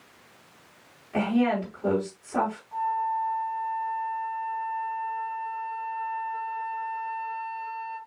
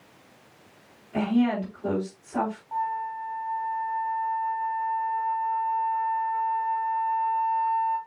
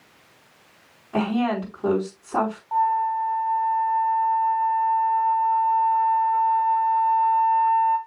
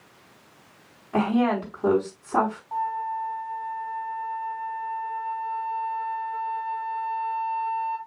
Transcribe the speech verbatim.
A hand closed softly.